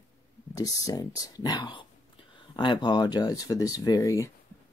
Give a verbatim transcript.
Descent. Now, I apologize for this very